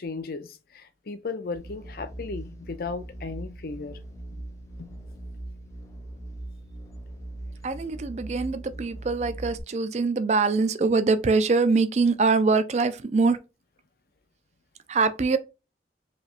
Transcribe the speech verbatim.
strangers, people working happily without any fear. I think it'll begin with the people like us choosing the balance over the pressure, making our work life more happier